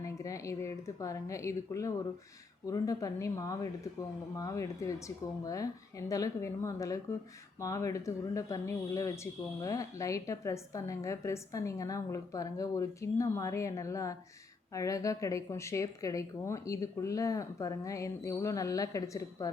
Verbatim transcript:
நினைக்கிறேன். இதை எடுத்து பாருங்கள். இதுக்குள்ளே ஒரு உருண்டை பண்ணி மாவு எடுத்துக்கோங்க மாவு எடுத்து வச்சுக்கோங்க. எந்த அளவுக்கு வேணுமோ அந்தளவுக்கு மாவு எடுத்து உருண்டை பண்ணி உள்ளே வச்சுக்கோங்க. லைட்டாக ப்ரெஸ் பண்ணுங்கள். ப்ரெஸ் பண்ணிங்கன்னா உங்களுக்கு பாருங்கள் ஒரு கிண்ணம் மாதிரி நல்லா அழகாக கிடைக்கும், ஷேப் கிடைக்கும். இதுக்குள்ளே பாருங்கள் எந் எவ்வளோ நல்லா கிடச்சிருக்கு பாருங்கள்.